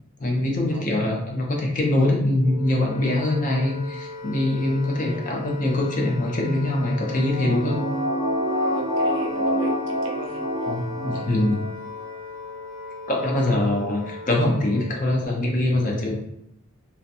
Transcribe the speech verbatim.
Ví dụ như kiểu là nó có thể kết nối được nhiều bạn bè hơn này, đi có thể tạo rất nhiều câu chuyện để nói chuyện với nhau này, cậu thấy như thế đúng không? Đúng, cái này mình đồng ý, chắc chắn rồi. Ừm. Cậu đã bao giờ tớ hỏi một tí, cậu đã bao giờ nghiện game bao giờ chưa?